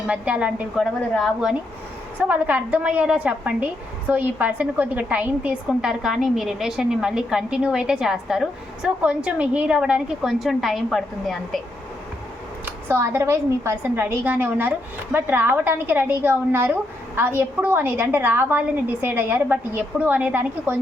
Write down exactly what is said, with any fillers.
ఈ మధ్య అలాంటివి గొడవలు రావు అని. సో వాళ్ళకి అర్థమయ్యేలా చెప్పండి. సో ఈ పర్సన్ కొద్దిగా టైం తీసుకుంటారు కానీ మీ రిలేషన్ని మళ్ళీ కంటిన్యూ అయితే చేస్తారు. సో కొంచెం హీల్ అవ్వడానికి కొంచెం టైం పడుతుంది అంతే. సో అదర్వైజ్ మీ పర్సన్ రెడీగానే ఉన్నారు, బట్ రావడానికి రెడీగా ఉన్నారు. ఎప్పుడు అనేది అంటే రావాలని డిసైడ్ అయ్యారు, బట్ ఎప్పుడు అనేదానికి కొంచెం